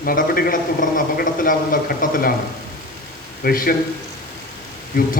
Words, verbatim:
നടപടികളെ തുടർന്ന് അപകടത്തിലാകുന്ന ഘട്ടത്തിലാണ് റഷ്യൻ യുദ്ധ